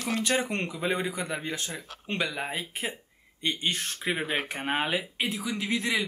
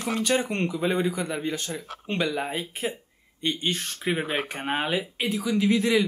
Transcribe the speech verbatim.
cominciare comunque volevo ricordarvi di lasciare un bel like e iscrivervi al canale e di condividere il